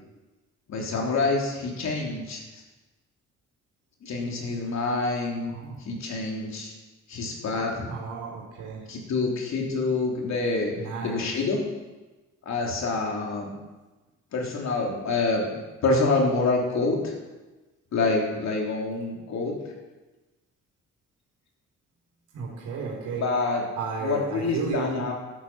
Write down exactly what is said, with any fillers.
by samurais. He changed, changed his mind. He changed his path. Oh, okay. He took he took the the Nice. Bushido as a personal uh, personal moral code, like like own code. Okay, okay. But I what really agree with stand you. up